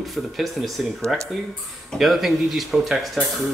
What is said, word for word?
for the piston is sitting correctly. The other thing D G's Protex Tech